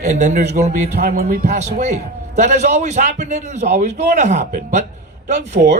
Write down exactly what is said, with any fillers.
And then there's going to be a time when we pass away. That has always happened, and it is always going to happen. But Doug Ford